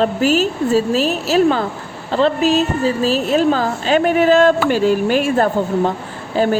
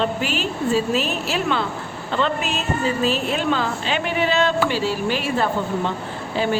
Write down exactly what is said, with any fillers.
रब्बी ज़िदनी इल्मा, रब्बी ज़िदनी इल्मा, ए मेरे रब मेरे इल्म में इजाफ़ा फरमा, ए मेरे